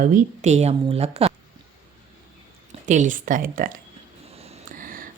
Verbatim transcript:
ಕವಿತೆಯ ಮೂಲಕ ತಿಳಿಸ್ತಾ ಇದ್ದಾರೆ.